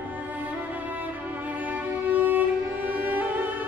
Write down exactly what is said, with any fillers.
(no speech)